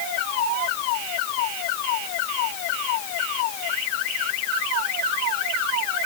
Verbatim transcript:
(no speech)